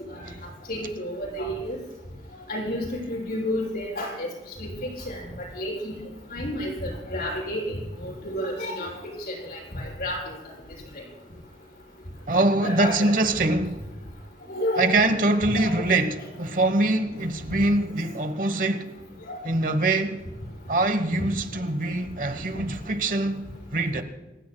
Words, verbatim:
an update over the years. I used to reduce it, especially fiction, but lately I find myself gravitating more towards non-fiction like biographies or history. Oh, that's interesting. I can totally relate. For me, it's been the opposite in a way. I used to be a huge fiction reader,